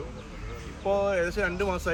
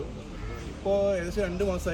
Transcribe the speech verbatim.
ഇപ്പോൾ ഏകദേശം രണ്ട് മാസമായി